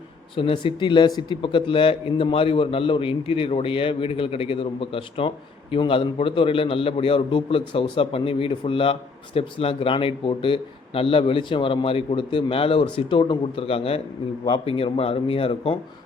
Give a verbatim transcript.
So இந்த சிட்டியில் city பக்கத்தில் இந்த மாதிரி ஒரு நல்ல ஒரு இன்டீரியருடைய வீடுகள் கிடைக்கிறது ரொம்ப கஷ்டம். இவங்க அதன் பொறுத்தவரையில் நல்லபடியாக ஒரு டூப்ளெக்ஸ் ஹவுஸாக பண்ணி வீடு ஃபுல்லாக ஸ்டெப்ஸ்லாம் கிரானைட் போட்டு நல்லா வெளிச்சம் வர மாதிரி கொடுத்து மேலே ஒரு சிட் அவுட்டும் கொடுத்துருக்காங்க. நீங்கள் பார்ப்பீங்க, ரொம்ப அருமையாக இருக்கும்.